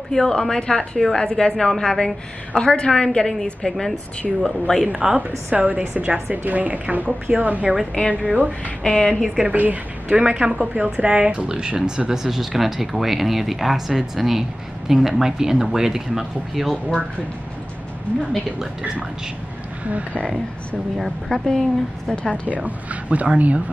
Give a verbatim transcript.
peel on my tattoo. As you guys know, I'm having a hard time getting these pigments to lighten up, so they suggested doing a chemical peel. I'm here with Andrew and he's gonna be doing my chemical peel today. Solution. So this is just gonna take away any of the acids, anything that might be in the way of the chemical peel, or could not make it lift as much. Okay, so we are prepping the tattoo with our Neova.